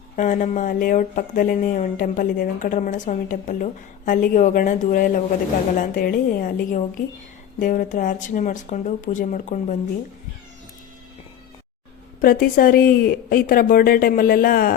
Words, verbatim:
ನಮ್ಮ ಲೇಔಟ್ ಪಕ್ಕದಲ್ಲೇ ಒಂದು ಟೆಂಪಲ್ ಇದೆ, ವೆಂಕಟರಮಣ ಸ್ವಾಮಿ ಟೆಂಪಲ್ಲು. ಅಲ್ಲಿಗೆ ಹೋಗೋಣ, ದೂರ ಎಲ್ಲ ಹೋಗೋದಕ್ಕಾಗಲ್ಲ ಅಂತ ಹೇಳಿ ಅಲ್ಲಿಗೆ ಹೋಗಿ ದೇವ್ರ ಹತ್ರ ಅರ್ಚನೆ ಮಾಡಿಸ್ಕೊಂಡು ಪೂಜೆ ಮಾಡ್ಕೊಂಡು ಬಂದ್ವಿ. ಪ್ರತಿ ಸಾರಿ ಈ ಥರ ಬರ್ಡೇ ಟೈಮಲ್ಲೆಲ್ಲ